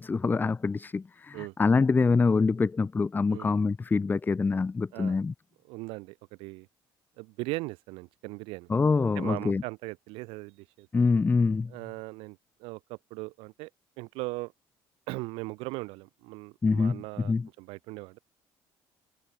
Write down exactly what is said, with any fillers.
ఒక డిష్. హ్మ్. అలాంటిదేమైనా వండి పెట్టినప్పుడు అమ్మ హ్మ్. కామెంట్, ఫీడ్‌బ్యాక్ ఏదన్నా ఆ! గుర్తున్నాయా? ఉందండి. ఒకటి బిర్యానీ చేశాను నేను. చికెన్ బిర్యానీ. ఓహ్! అంటే మా ఓకే. అమ్మకి అంతగా తెలియదది డిషెస్. హ్మ్. హ్మ్. ఆహ్, నేను ఒకప్పుడు అంటే ఇంట్లో మేము ముగ్గురమే ఉండేవాళ్ళం. హ్మ్. మా హుహు. అన్న హుహు. కొంచెం బయటుండేవాడు.